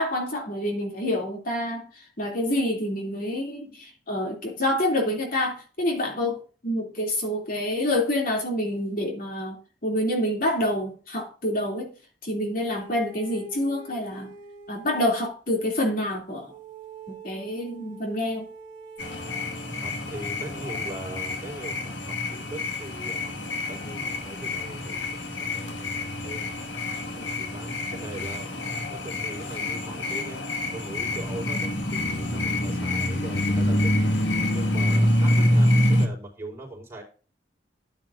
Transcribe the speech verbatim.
quan trọng, bởi vì mình phải hiểu người ta nói cái gì thì mình mới ờ, kiểu giao tiếp được với người ta. Thế thì bạn có một cái số cái lời khuyên nào cho mình để mà một người như mình bắt đầu học từ đầu ấy, thì mình nên làm quen với cái gì trước, hay là à, bắt đầu học từ cái phần nào của một cái phần nghe không? Học thì tất nhiên là nếu mà học kiến thức thì tất nhiên phải đi học thì thì bán cái này là nó cần thì cái này như mọi cái ngôn ngữ châu Âu nó vẫn thì nó vẫn phải xài để rồi người ta ta biết, nhưng mà khác với Việt Nam tức là mặc dù nó vẫn xài